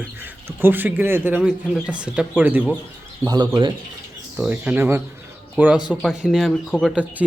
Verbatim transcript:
তো খুব শীঘ্রই এদের আমি এখানে একটা সেট আপ করে দিব ভালো করে। তো এখানে আবার কোরাসো পাখি নিয়ে আমি খুব একটা